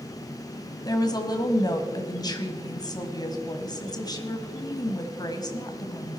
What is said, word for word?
There was a little note of entreaty in Sylvia's voice, as if she were pleading with Grace not to come